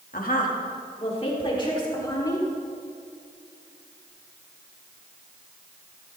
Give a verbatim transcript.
Aha! Will fate play tricks upon me?